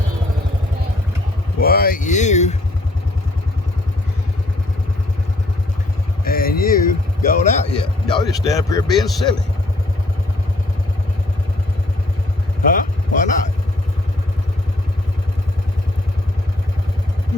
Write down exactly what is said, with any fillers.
Why, you and you going out yet? Y'all just stand up here being silly. Huh? Why not?